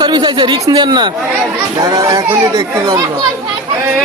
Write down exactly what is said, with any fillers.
Service আছে, risk নেন না। এখনই দেখতে পারবো।